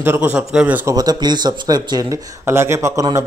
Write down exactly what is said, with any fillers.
ఇంతవరకు సబ్స్క్రైబ్ చేసుకోకపోతే please subscribe చేయండి. అలాగే పక్కన ఉన్న